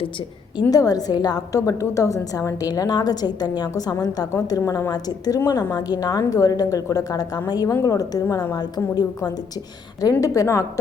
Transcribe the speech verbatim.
இந்த வரிசையில் October two thousand செவன்டீனில் நாக சைத்தன்யாவுக்கும் சமந்தாக்கும் திருமணம் ஆச்சு. திருமணமாகி நான்கு வருடங்கள் கூட கடக்காமல் இவங்களோட திருமண வாழ்க்கை முடிவுக்கு வந்துச்சு. ரெண்டு பேரும் அக்டோபர்